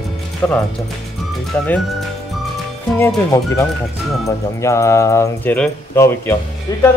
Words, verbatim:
떨어놨죠. 일단은 큰 애들 먹이랑 같이 한번 영양제를 넣어볼게요. 일단은